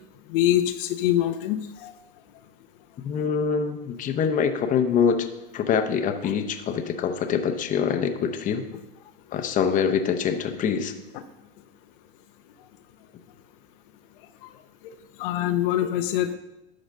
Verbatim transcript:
Beach, city, mountains. Hmm, given my current mood, probably a beach with a comfortable chair and a good view, uh, somewhere with a gentle breeze. And what if I said